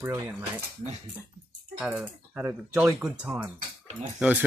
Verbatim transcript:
Brilliant, mate. had a had a jolly good time.